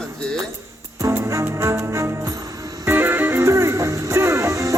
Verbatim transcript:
이제